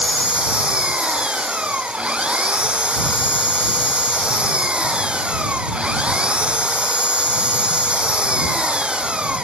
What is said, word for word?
(no speech)